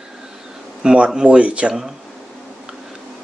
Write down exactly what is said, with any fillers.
mọt mùi chẳng